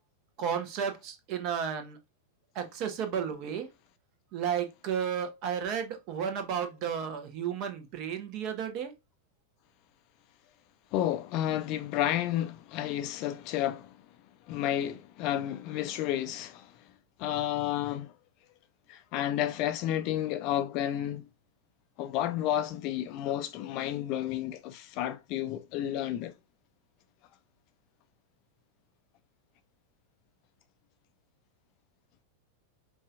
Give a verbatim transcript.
concepts in an accessible way. Like, uh, I read one about the human brain the other day. Oh, uh, the brain is such a my um, mysteries. Um and a fascinating organ. What was the most mind blowing fact you learned?